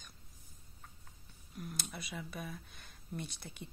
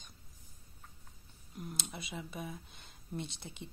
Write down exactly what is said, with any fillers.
żeby mieć taki